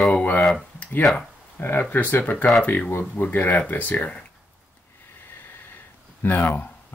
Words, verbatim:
So uh, yeah, after a sip of coffee, we'll, we'll get at this here. Now,